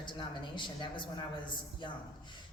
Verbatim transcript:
denomination. That was when I was young.